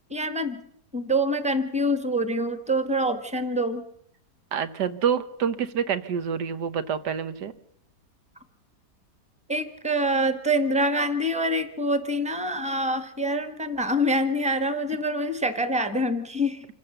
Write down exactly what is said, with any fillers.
यार मैं दो में कंफ्यूज हो रही हूँ तो थोड़ा ऑप्शन दो। अच्छा, तो तुम किस में कंफ्यूज हो रही हो वो बताओ पहले मुझे। एक अ, तो इंदिरा गांधी और एक वो थी ना, अ, यार उनका नाम याद नहीं आ रहा मुझे, पर मुझे शक्ल याद है उनकी।